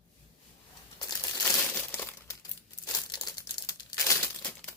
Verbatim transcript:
(no speech)